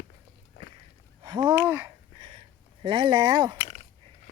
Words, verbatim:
โอ้และแล้ว